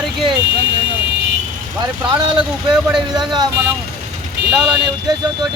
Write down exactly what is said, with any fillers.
వారికి వారి ప్రాణాలకు ఉపయోగపడే విధంగా మనం ఉండాలనే ఉద్దేశంతో